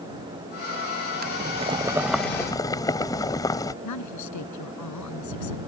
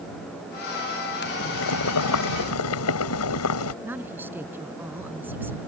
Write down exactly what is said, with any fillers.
None of you staked your fall on the success.